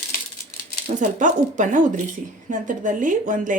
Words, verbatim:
ಒಂದು ಸ್ವಲ್ಪ ಉಪ್ಪನ್ನು ಉದುರಿಸಿ. ನಂತರದಲ್ಲಿ ಒಂದು